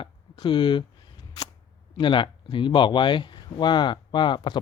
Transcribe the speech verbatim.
คือนี่แหละถึงบอกไว้ว่าว่าประสบ